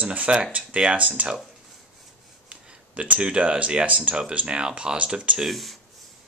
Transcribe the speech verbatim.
doesn't affect the asymptote. The two does. The asymptote is now positive two.